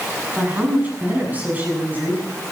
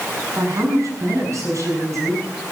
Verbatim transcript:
On how much planet associated with